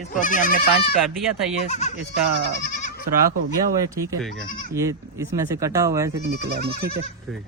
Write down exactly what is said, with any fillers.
इसको अभी हमने पंच कर दिया था, ये इसका सुराख हो गया हुआ है, ठीक है, ठीक है। ये इसमें से कटा हुआ है, फिर निकला नहीं, ठीक है।